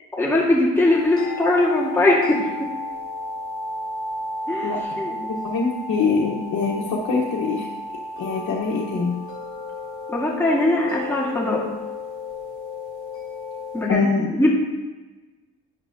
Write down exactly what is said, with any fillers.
خلي بالك جبت لي فلوس تحول لفامباير. انتي يعني بتفكري تبقي ايه، يعني تعملي ايه تاني؟ بفكر ان انا اطلع الفضاء بجد.